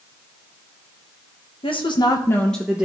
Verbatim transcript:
This was not known to the